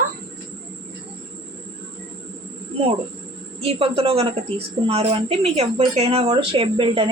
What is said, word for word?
మూడు ఈ కొలతలో కనుక తీసుకున్నారు అంటే మీకు ఎవరికైనా కూడా షేప్ బెల్ట్ అనేది